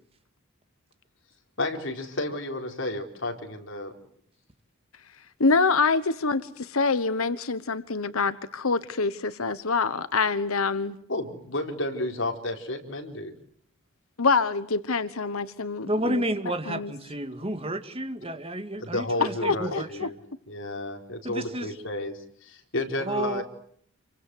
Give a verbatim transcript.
Mangatri, just say what you want to say. You're typing in the... No, I just wanted to say you mentioned something about the court cases as well. And um, well, women don't lose half their shit, men do. Well, it depends how much the... But what do you mean, what happened to you? Who hurt you? Are, are, are the you whole who hurt, who hurt you? you? Yeah, it's but all the cliches. You're generalizing.